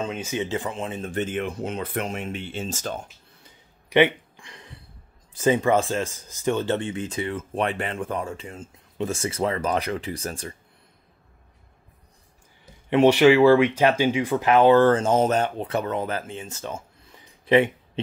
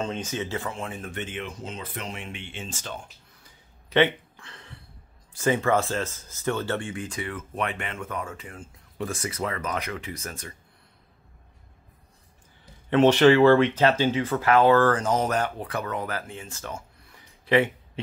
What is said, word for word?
when you see a different one in the video when we're filming the install. Okay, same process, still a W B two wideband with auto tune with a six wire Bosch O two sensor. And we'll show you where we tapped into for power and all that. We'll cover all that in the install. Okay.